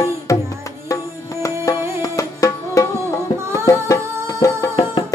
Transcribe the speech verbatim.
(no speech)